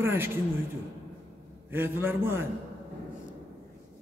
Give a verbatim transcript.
Рашкин уйдет. Это нормально.